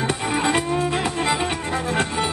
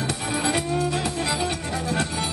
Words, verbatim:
(no speech)